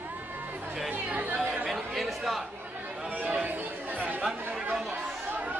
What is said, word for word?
Oké, okay. uh, en, en de start. Uh, uh, bang dat ik